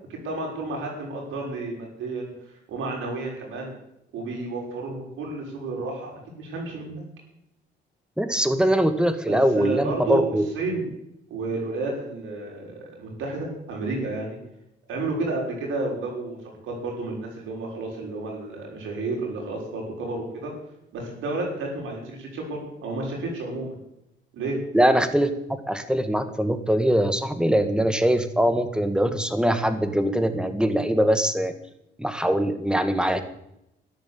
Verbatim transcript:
أكيد طبعًا طول ما حد مقدّر لي ماديًا ومعنويًا كمان، وبيوفّروا لي كل سُبل الراحة، أكيد مش هامشي من هناك. بس وده اللي أنا قُلته لك في بس الأول لمّا برضه برضه الصين والولايات ال المتحدة، أمريكا يعني، عملوا كده قبل كده وجابوا صفقات برضه من الناس اللي هم خلاص اللي هم المشاهير اللي خلاص برضه كبروا وكده، بس الدولات بتاعتهم ما عادتش بتتشاف برضه أو ما اتشافتش عمومًا. ليه؟ لا انا اختلف معاك اختلف معاك في النقطه دي يا صاحبي، لان انا شايف اه ممكن الدوريات الصينيه حدد قبل كده انها تجيب لعيبه، بس ما حاول يعني ما